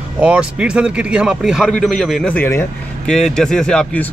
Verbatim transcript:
और speed sensor kit की हम अपनी हर वीडियो में ये अवेयरनेस दे रहे हैं कि जैसे जैसे आपकी